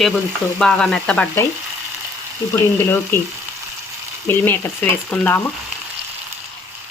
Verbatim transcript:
Tables బాగా మెత్తబడ్డాయి. ఇప్పుడు ఇందులోకి మిల్ మేకర్స్ వేసుకుందాము.